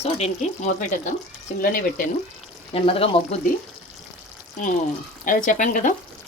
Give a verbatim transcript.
So దీనికి మూత పెట్టేద్దాం. సిమ్లోనే పెట్టాను, నెమ్మదిగా మగ్గుద్ది. అదే చెప్పాను కదా,